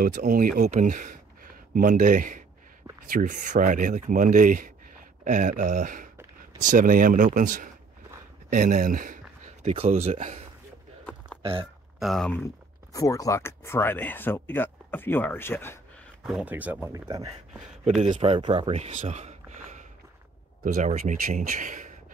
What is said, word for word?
So it's only open Monday through Friday. Like Monday at uh, seven A M it opens, and then they close it at um, four o'clock Friday. So we got a few hours yet. It won't take us that long to get down there, but it is private property, so those hours may change.